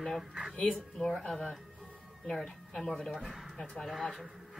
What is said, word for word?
No, he's more of a nerd. I'm more of a dork. That's why I don't watch him.